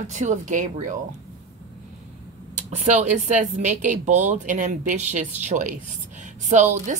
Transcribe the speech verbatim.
Two of Gabriel. So it says make a bold and ambitious choice. So this